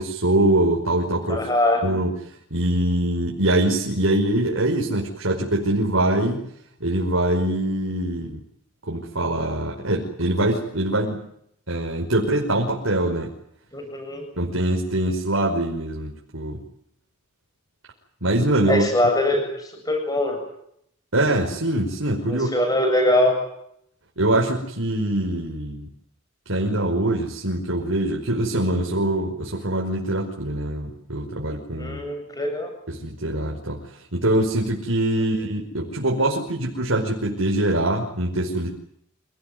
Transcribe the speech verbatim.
pessoa, ou tal e tal Aham. profissão. E, e aí, se- e aí é isso, né? Tipo, o ChatGPT ele vai, ele vai, como que fala? É, ele vai, ele vai é, interpretar um papel, né? Uhum. Então tem, esse- tem esse lado aí mesmo, tipo. Mas, mano, É, esse eu, lado é super bom, né? é, sim, sim, é curioso. Funciona legal. Eu acho que, que ainda hoje, assim, que eu vejo, que, assim, mano, eu sou, eu sou formado em literatura, né? Eu trabalho com Hum, que legal. texto literário e tal. Então eu sinto que, eu, tipo, eu posso pedir para o chat G P T gerar um texto